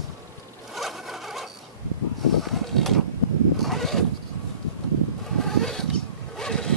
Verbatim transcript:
(no speech)